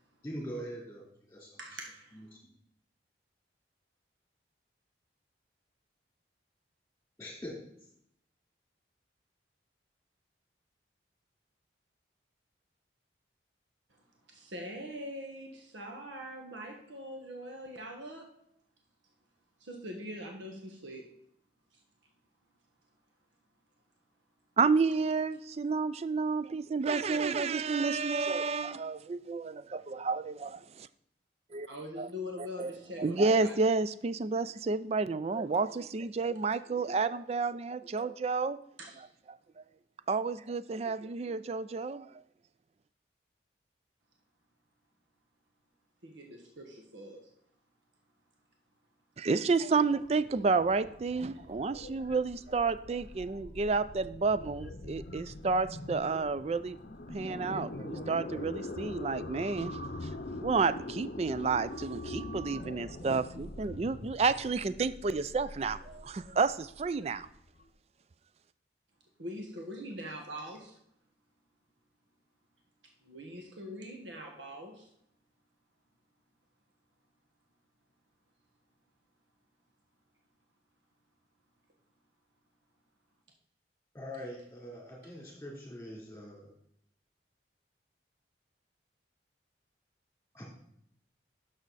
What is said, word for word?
You can go ahead though, if you got something to say. Sage, Sar, Michael, Joel, y'all up? Sister Dia, I know she's asleep. I'm here. Shalom, shalom, peace and blessings. I just been listening. So, uh, we're doing a couple of holiday ones. I was just doing a wellness check. Yes, yes. Peace and blessings to everybody in the room. Walter, C J, Michael, Adam down there, JoJo. Always good to have you here, JoJo. He get the scripture for us. It's just something to think about, right, Thee? Once you really start thinking, get out that bubble, it, it starts to uh, really pan out. You start to really see, like, man, we don't have to keep being lied to and keep believing in stuff. You can, you, you actually can think for yourself now. Us is free now. We used to read now, boss. We used to read now, boss. All right, uh, I think the scripture is uh,